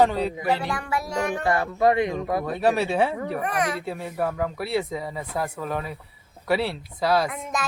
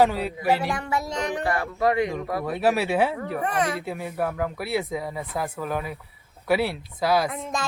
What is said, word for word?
એક બહેની ગમે તે હે જો આવી રીતે અમે ગામ રામ કરીએ છીએ અને સાસ વલોણી કરીને સાસ